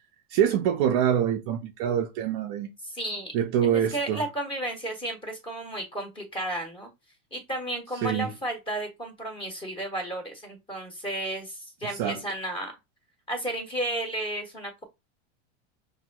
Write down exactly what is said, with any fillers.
Sí, es un poco raro y complicado el tema de, de Sí, todo es que la esto. convivencia siempre es como muy complicada, ¿no? Y también como la Sí, falta de compromiso y de valores, entonces ya exacto. empiezan a, a ser infieles, una